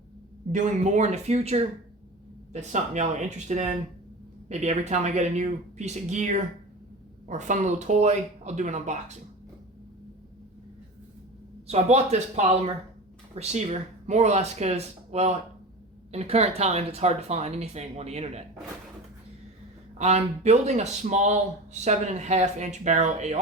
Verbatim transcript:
doing more in the future. That's something y'all are interested in. Maybe every time I get a new piece of gear or a fun little toy, I'll do an unboxing. So I bought this polymer receiver more or less because, well, in the current times it's hard to find anything on the internet. I'm building a small seven and a half inch barrel A R.